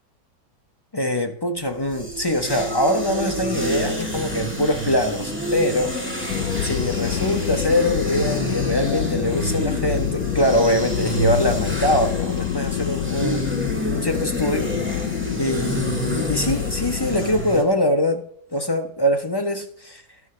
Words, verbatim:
Eh, pucha, mm, sí, o sea, ahora nada más está en idea, es como que en puros planos, pero si resulta ser una idea que realmente le gusta a la gente, claro, obviamente es llevarla al mercado, ¿no? Después de hacer un, un- un cierto estudio. Y, y sí, sí, sí, la quiero programar, la verdad. O sea, a la final es.